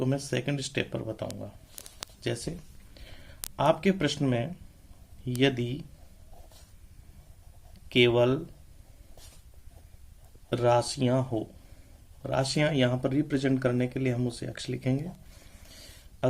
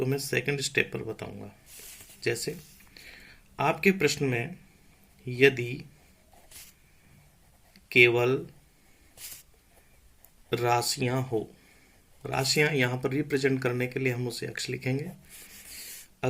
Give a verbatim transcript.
तो मैं second step पर बताऊंगा। जैसे आपके प्रश्न में यदि केवल राशियां हो, राशियां यहां पर रिप्रेजेंट करने के लिए हम उसे एक्स लिखेंगे।